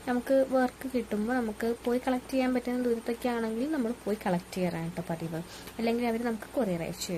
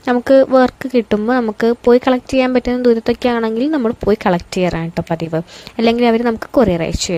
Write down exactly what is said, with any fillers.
നമുക്ക് വർക്ക് കിട്ടുമ്പോൾ നമുക്ക് പോയി കളക്ട് ചെയ്യാൻ പറ്റുന്ന ദൂരത്തൊക്കെ ആണെങ്കിൽ നമ്മൾ പോയി കളക്ട് ചെയ്യാറാണ് കേട്ടോ പതിവ്. അല്ലെങ്കിൽ അവർ നമുക്ക് കൊറിയർ അയച്ചു